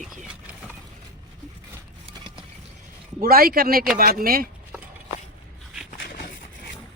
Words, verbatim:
देखिए गुड़ाई करने के बाद में